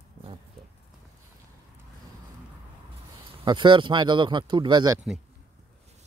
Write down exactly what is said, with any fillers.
A First Mind azoknak tud vezetni.